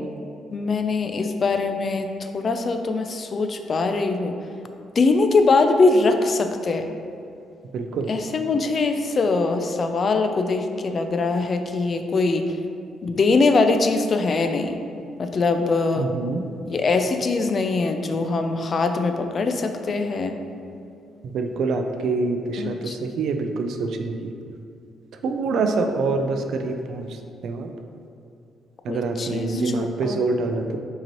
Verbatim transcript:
मैंने इस बारे में थोड़ा-सा तो मैं सोच पा रही हूँ। देने के बाद भी रख सकते हैं। बिल्कुल। ऐसे मुझे इस अ, सवाल को देख के लग रहा है कि ये कोई देने वाली चीज़ तो है नहीं। मतलब हुँ, अ, हुँ। ये ऐसी चीज़ नहीं है जो हम हाथ में पकड़ सकते हैं। बिल्कुल, आपकी दिशा तो मुझ सही है बिल्कुल सोचने की। थोड़ा-सा और बस करीब पहुँच सकते हो आप, कोई अगर आपने इस चीज़ जो दिमाग पे ज़ोर डाला तो।